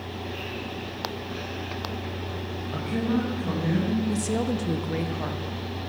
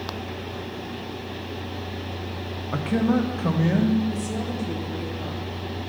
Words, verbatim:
Akuma, come in. We sailed into a great harbor.